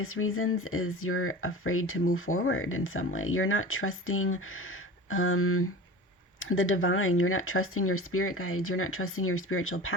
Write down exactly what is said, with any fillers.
reasons is you're afraid to move forward in some way. You're not trusting um, the divine. You're not trusting your spirit guides. You're not trusting your spiritual path.